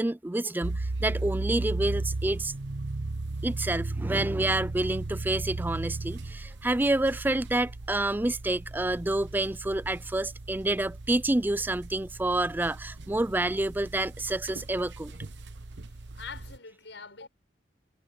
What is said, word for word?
wisdom that only reveals its itself when we are willing to face it honestly. Have you ever felt that uh, mistake, uh, though painful at first, ended up teaching you something for uh, more valuable than success ever could? Absolutely. I've been